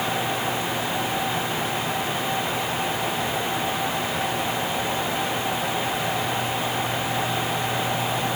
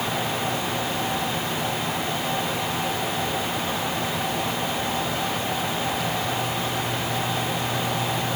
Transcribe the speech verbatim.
(no speech)